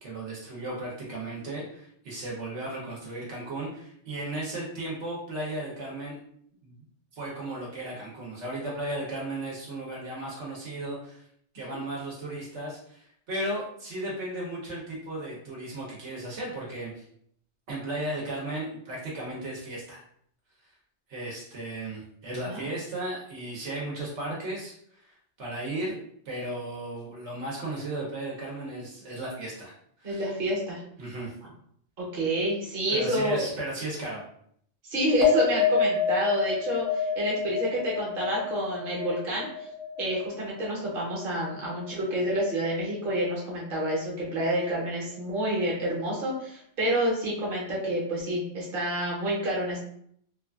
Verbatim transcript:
que lo destruyó prácticamente y se volvió a reconstruir Cancún. Y en ese tiempo Playa del Carmen fue como lo que era Cancún. O sea, ahorita Playa del Carmen es un lugar ya más conocido, que van más los turistas, pero sí depende mucho el tipo de turismo que quieres hacer, porque en Playa del Carmen prácticamente es fiesta. Este, es la fiesta y sí hay muchos parques para ir, pero lo más conocido de Playa del Carmen es, es la fiesta. Es la fiesta. Ujú. Ok, sí, Pero sí es, eso. pero sí es caro. Sí, eso me han comentado. De hecho, en la experiencia que te contaba con el volcán, eh, justamente nos topamos a, a un chico que es de la Ciudad de México y él nos comentaba eso, que Playa del Carmen es muy her- hermoso, pero sí comenta que pues sí, está muy caro en